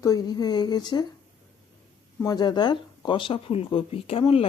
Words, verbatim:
তৈরি হয়ে গেছে মজাদার কষা ফুলকপি। কেমন লাগে?